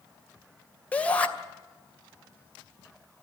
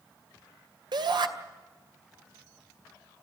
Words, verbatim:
(no speech)